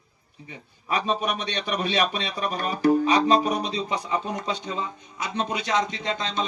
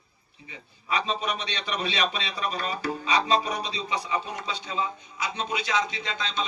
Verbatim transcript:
ठीक आहे. आत्मापुरामध्ये यात्रा भरली, आपण यात्रा भरवा. आत्मापुरामध्ये उपास आपण उपास ठेवा. आत्मापुराची आरती त्या टायमाला